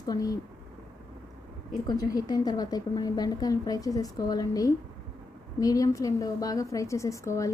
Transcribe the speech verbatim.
కొని ఇది కొంచెం హిట్ అయిన తర్వాత ఇప్పుడు మనం బెండకాయలను ఫ్రై చేసేసుకోవాలండి. మీడియం ఫ్లేమ్లో బాగా ఫ్రై చేసేసుకోవాలి.